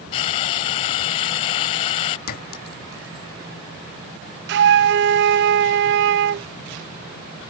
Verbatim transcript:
(no speech)